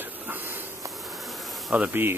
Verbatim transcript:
other bees.